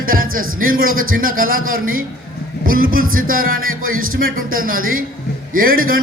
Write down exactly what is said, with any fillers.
Dancers. నేను కూడా ఒక చిన్న కళాకారుని. బుల్బుల్ సితారా అనే ఒక ఇన్స్ట్రుమెంట్ ఉంటుంది నాది. ఏడు గంటలు